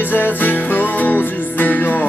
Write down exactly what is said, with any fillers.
As he closes the door.